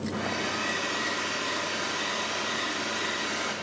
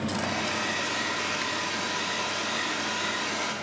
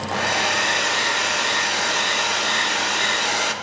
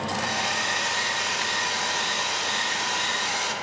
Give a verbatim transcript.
(no speech)